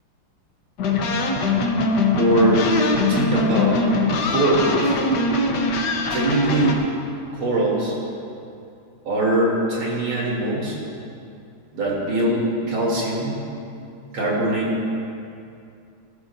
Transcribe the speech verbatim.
Or think about corals. Technically, corals are tiny animals that build calcium carbonate